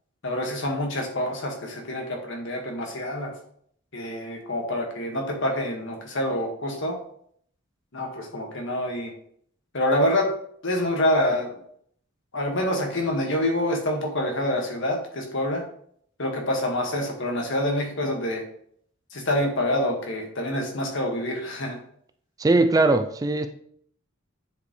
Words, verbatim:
La verdad es que son muchas cosas que se tienen que aprender, demasiadas, que como para que no te paguen, aunque sea lo justo, no, pues como que no, y... Pero la verdad es muy rara, al menos aquí donde yo vivo está un poco alejado de la ciudad, que es Puebla, creo que pasa más eso, pero en la Ciudad de México es donde sí está bien pagado, que también es más caro vivir. Sí, claro, sí,